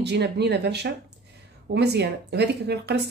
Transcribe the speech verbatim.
تجينا بنينه برشا ومزيانه. وهذيك قرصت